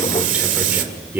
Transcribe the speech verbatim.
roboczy temperature.